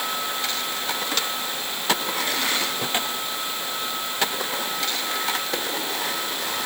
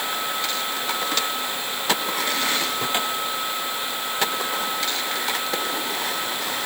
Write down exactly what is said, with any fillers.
(no speech)